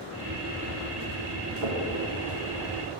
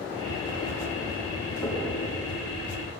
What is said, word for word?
(no speech)